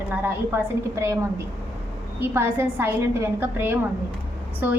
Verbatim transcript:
ఈ పర్సన్కి ప్రేమ ఉంది, ఈ పర్సన్ సైలెంట్ వెనుక ప్రేమ ఉంది. సో